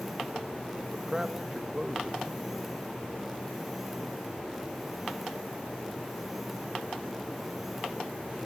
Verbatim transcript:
Perhaps if you close it.